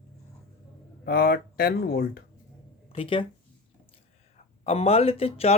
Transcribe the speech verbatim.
Ten volt, ठीक है। अब मान लेते हैं चार